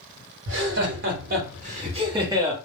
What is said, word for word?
Yeah.